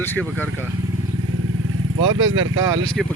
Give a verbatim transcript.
Halus ke bakar ka बहुत बेजनर था, हालिस के